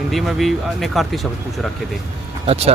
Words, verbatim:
हिंदी में भी ने कार्तिक शब्द पूछ रखे थे। अच्छा।